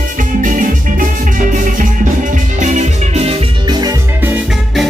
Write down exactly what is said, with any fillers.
(no speech)